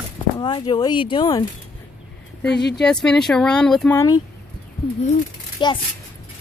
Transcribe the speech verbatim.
Elijah, what are you doing? Did you just finish a run with Mommy? Mm-hmm. Yes.